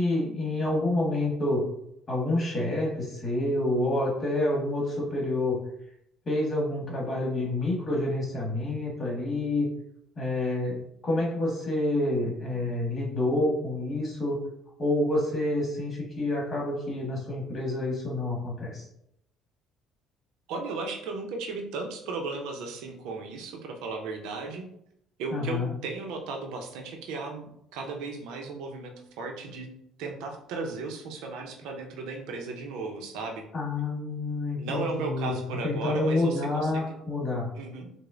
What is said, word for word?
em algum momento algum chefe seu ou até algum outro superior fez algum trabalho de microgerenciamento ali? Eh, como é que você, eh, lidou com isso? Ou você sente que acaba que na sua empresa isso não acontece? Olha, eu acho que eu nunca tive tantos problemas assim com isso, pra falar a verdade. Eu o que eu Aham, tenho notado bastante é que há cada vez mais um movimento forte de tentar trazer os funcionários para dentro da empresa de novo, sabe. ah, Não é o meu entendi. caso Estão por agora, tentando mas você mudar consegue. mudar. Uhum.